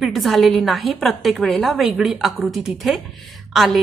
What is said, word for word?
fit झालेली नाही, प्रत्येक वेळेला वेगळी आकृती तिथे आलेली